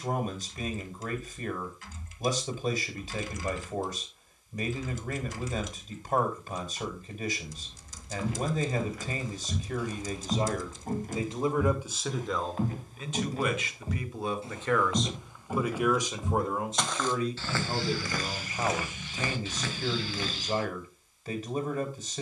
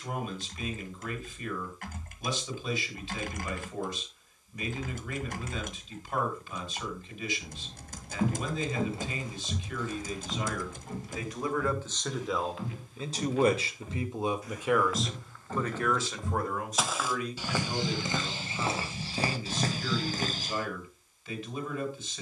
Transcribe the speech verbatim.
Romans, being in great fear, lest the place should be taken by force, made an agreement with them to depart upon certain conditions. And when they had obtained the security they desired, they delivered up the citadel, into which the people of Machaerus put a garrison for their own security and held it in their own power. Obtained the security they desired, they delivered up the citadel.